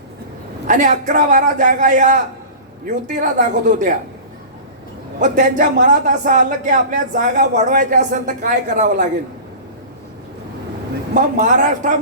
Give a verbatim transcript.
आणि अकरा बारा जागा या युतीला दाखवत होत्या, पण त्यांच्या मनात असं आलं की आपल्या जागा वाढवायच्या असेल तर काय करावं लागेल. मग महाराष्ट्रात